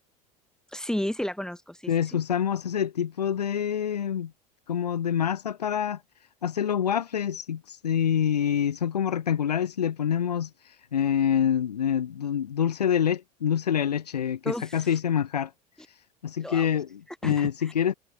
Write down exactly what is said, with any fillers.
Sí, sí la conozco, sí, sí, Pues sí. usamos ese tipo de como de masa para hacer los waffles y, y son como rectangulares y le ponemos eh, eh, dul- dulce de leche, dulce de leche, que acá se Uf, dice manjar. Así lo amo. que eh, si quieres